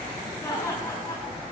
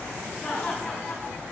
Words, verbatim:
(no speech)